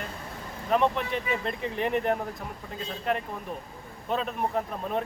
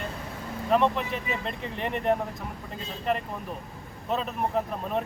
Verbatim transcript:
ಗ್ರಾಮ ಪಂಚಾಯತಿಯ ಬೇಡಿಕೆಗಳು ಏನಿದೆ ಅನ್ನೋದಕ್ಕೆ ಸಂಬಂಧಪಟ್ಟಂಗೆ ಸರ್ಕಾರಕ್ಕೆ ಒಂದು ಹೋರಾಟದ ಮುಖಾಂತರ ಮನವರಿಕೆ